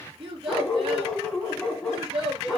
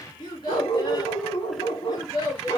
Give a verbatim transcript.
You go, girl. You go, girl.